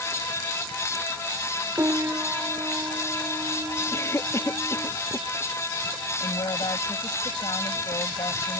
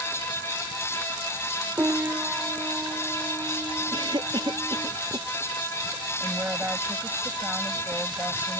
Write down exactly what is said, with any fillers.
And we're about to take a sit down and build that